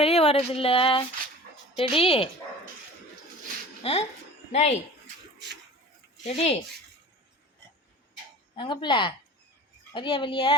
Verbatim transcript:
வெளியே வர்றதில்ல ரெடி ஆ நாய் ரெடி அங்கே பிள்ளை வரியா வெளியே